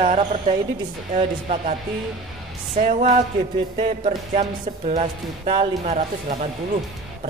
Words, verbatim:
Raperda ini dis, eh, disepakati sewa G B T per jam sebelas juta lima ratus delapan puluh ribu per